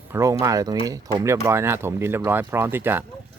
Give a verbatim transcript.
โล่งมากเลยตรงนี้ถมเรียบร้อยนะฮะถมดินเรียบร้อยพร้อมที่จะ